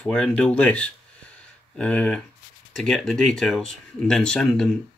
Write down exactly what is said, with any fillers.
and do this uh, to get the details, and then send them